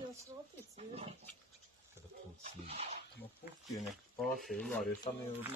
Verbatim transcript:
Kada funkcija, no funkcija nek pārsēja, arī samīl